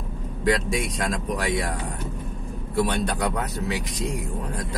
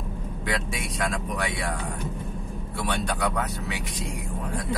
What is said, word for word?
birthday. Sana po ay uh, gumanda ka pa sa Mexico.